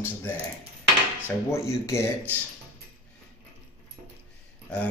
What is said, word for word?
to there. So what you get